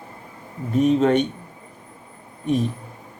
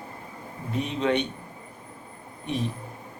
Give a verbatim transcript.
dy e